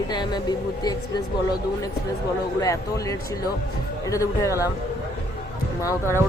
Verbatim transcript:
টাইমে বিভূতি এক্সপ্রেস বলো, দুন এক্সপ্রেস বলো, ওগুলো এত লেট ছিল, এটাতে উঠে গেলাম। মাও তারা